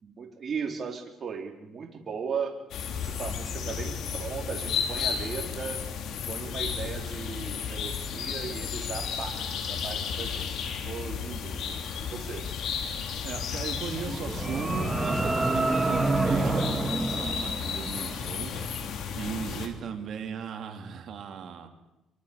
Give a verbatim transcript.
Muito, isso, acho que foi. Muito boa. Tipo, a música tá bem pronta, a gente põe a letra, põe uma ideia de melodia e ele já parte, já parte pra gente. Ficou lindo. E você? É, eu conheço a sua, e usei também a, a